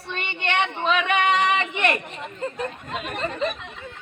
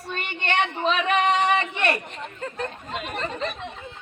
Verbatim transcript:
सुई घे दोरा घे